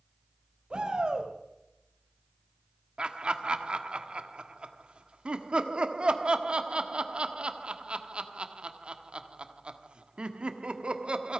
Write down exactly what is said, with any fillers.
(no speech)